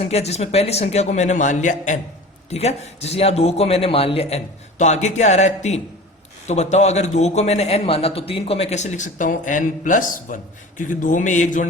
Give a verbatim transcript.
संख्या जिसमें पहली संख्या को मैंने मान लिया n, ठीक है, जैसे यहां दो को मैंने मान लिया n, तो आगे क्या आ रहा है तीन। तो बताओ अगर दो को मैंने n माना तो तीन को मैं कैसे लिख सकता हूं n प्लस वन, क्योंकि दो में एक जोड़ने